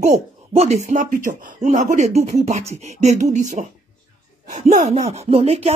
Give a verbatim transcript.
Go. Go, they snap picture. Una go, they do pool party. They do this one. Nah, nah. No, like